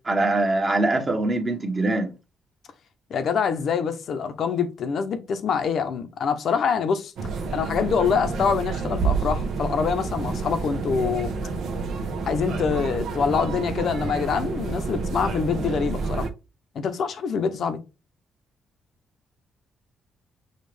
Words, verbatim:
على على قفا اغنيه بنت الجيران. يا جدع ازاي بس الارقام دي بت... الناس دي بتسمع ايه يا عم؟ انا بصراحه يعني بص، انا الحاجات دي والله استوعب انها تشتغل في افراح في العربيه مثلا مع اصحابك وانتوا عايزين ت... تولعوا الدنيا كده، انما يا جدعان الناس اللي بتسمعها في البيت دي غريبه بصراحه. انت بتسمعش حاجه في البيت يا صاحبي؟